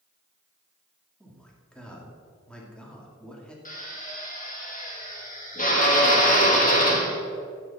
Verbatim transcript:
Oh my god. My god. What hit